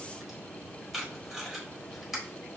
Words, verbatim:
(no speech)